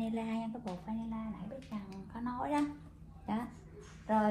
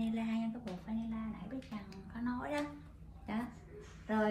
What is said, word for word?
vanilla nha, cái bột vanilla nãy bé Trần có nói đó. Đó. Rồi